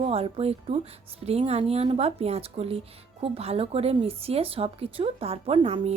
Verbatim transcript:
অল্প একটু spring onion বা পেঁয়াজ কলি খুব ভালো করে মিশিয়ে সব কিছু তারপর নামিয়ে